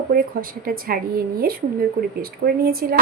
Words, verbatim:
করে খসাটা ছাড়িয়ে নিয়ে সুন্দর করে পেস্ট করে নিয়েছিলাম।